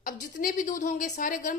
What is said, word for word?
अब जितने भी दूध होंगे सारे गर्म